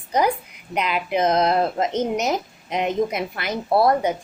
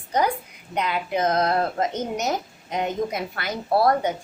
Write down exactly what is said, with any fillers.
discuss that uh, in net uh, you can find all the